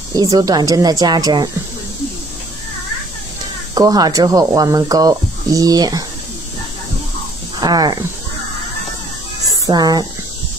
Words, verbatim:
一组短针的加针，钩好之后，我们钩一、二、三。